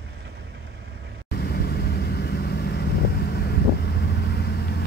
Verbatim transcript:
(no speech)